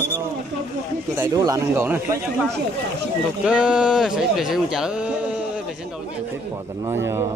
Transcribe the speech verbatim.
Tôi thấy đố là năng gỗ này. Đồ cơ sẽ để xem trả cái xin đâu. Kết quả của nó